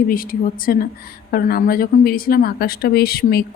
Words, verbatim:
বৃষ্টি হচ্ছে না, কারণ আমরা যখন বেরিয়েছিলাম আকাশটা বেশ মেঘ